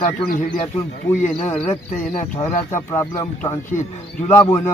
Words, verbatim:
तातून हेड्यातून पूय येणं, रक्त येणं, थराचा प्रॉब्लेम, टॉन्सिल, जुलाब होणं,